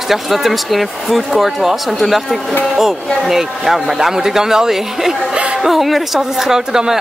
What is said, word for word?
Ik dacht dat er misschien een foodcourt was en toen dacht ik, oh nee, ja, maar daar moet ik dan wel weer. Mijn honger is altijd groter dan mijn